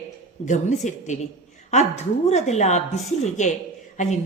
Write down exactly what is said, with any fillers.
ಗಮನಿಸಿರ್ತೀವಿ. ಆ ದೂರದೆಲ್ಲ ಆ ಬಿಸಿಲಿಗೆ ಅಲ್ಲಿ